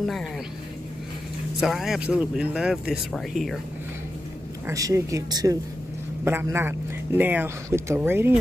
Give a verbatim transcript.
nine. So I absolutely love this right here. I should get two, but I'm not. Now with the Radiant